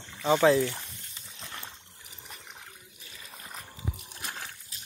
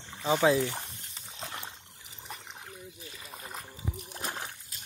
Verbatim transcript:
เอาไป